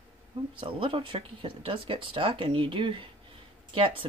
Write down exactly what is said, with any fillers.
Oops, a little tricky because it does get stuck, and you do get some